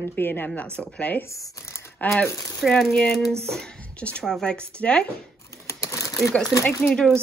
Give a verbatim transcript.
B and M, that sort of place. Uh, three onions, just twelve eggs today. We've got some egg noodles